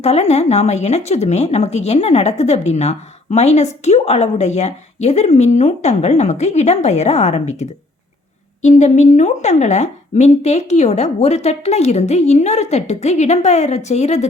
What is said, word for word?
கலனை நாம இணைச்சதுமே நமக்கு என்ன நடக்குது அப்படின்னா மைனஸ் கியூ அளவுடைய எதிர் மின்னூட்டங்கள் நமக்கு இடம்பெயர ஆரம்பிக்குது. இந்த மின்னூட்டங்களை மின்தேக்கியோட ஒரு தட்டுல இருந்து இன்னொரு தட்டுக்கு இடம்பெயர செய்யறதுக்கு